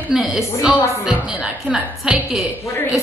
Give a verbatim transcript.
It's so sickening. I cannot take it. What are you